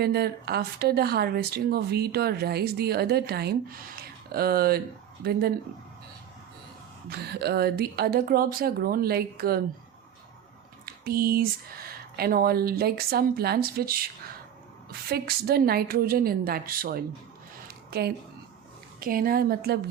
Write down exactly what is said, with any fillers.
when they're after the harvesting of wheat or rice, the other time uh, when the uh, the other crops are grown, like uh, peas and all, like some plants which fix the nitrogen in that soil. Can कहना मतलब